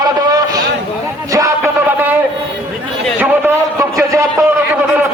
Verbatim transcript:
জাতীয়তাবাদী যুবদল দুঃখে যে পৌর যুবদল